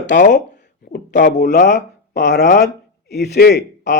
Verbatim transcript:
बताओ। कुत्ता बोला, महाराज इसे